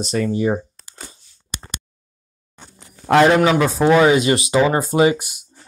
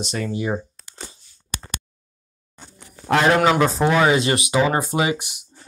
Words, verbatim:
the same year. Item number four is your Stoner Flicks.